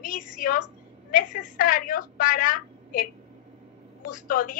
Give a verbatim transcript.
servicios necesarios para eh, custodiar